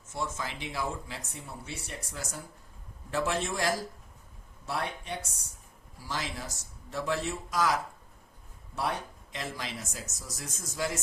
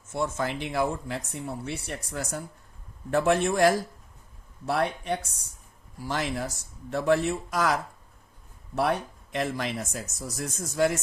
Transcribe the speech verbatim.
for finding out maximum, which expression W L by X minus W R by L minus X. So this is very